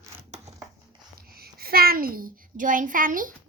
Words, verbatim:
Family. Joint family.